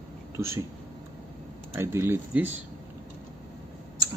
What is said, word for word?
to see. I delete this.